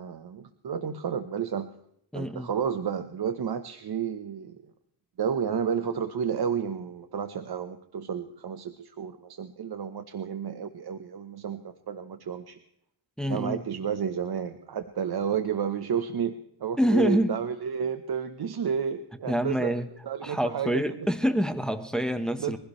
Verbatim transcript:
آه، دلوقتي متخرج بقالي سنة. فانت امم. خلاص بقى دلوقتي ما عادش فيه جو. يعني انا بقالي فترة طويلة قوي ما طلعتش على القهوة، ممكن توصل خمس ست شهور مثلا، الا لو ماتش مهم قوي قوي قوي مثلا ممكن اتفرج على الماتش وامشي. انا ما امم. عدتش بقى زي زمان، حتى القواجي بقى بيشوفني ابو حميد عامل ايه، انت ما بتجيش ليه يا عم، هندسة؟ تعالي ناكل حاجة. حرفيا حرفيا نفس بس